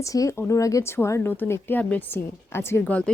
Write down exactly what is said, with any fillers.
আছি অনুরাগের ছোঁয়ার নতুন একটি আপডেট নিয়ে। আজকের গল্পে